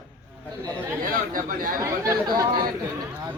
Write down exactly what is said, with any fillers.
చెప్పండి.